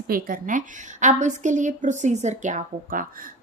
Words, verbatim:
पे करना है। अब इसके लिए प्रोसीजर क्या होगा,